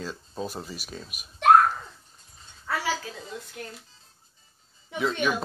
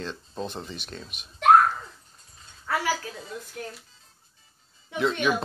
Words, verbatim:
at both of these games. I'm not good at this game. No, you're, you're